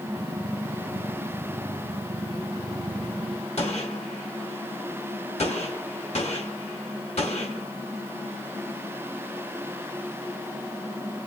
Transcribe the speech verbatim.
(no speech)